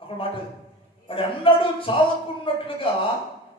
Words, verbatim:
అక్కడ మాట, అది అన్నడు చావకున్నట్లుగా